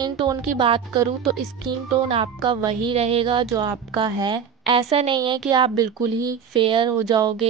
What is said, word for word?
Skin tone की बात करूँ तो स्किन टोन आपका वही रहेगा जो आपका है। ऐसा नहीं है कि आप बिल्कुल ही फेयर हो जाओगे